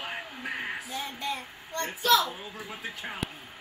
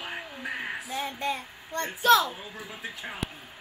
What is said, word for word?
Man, man, let's go! Over, but the count.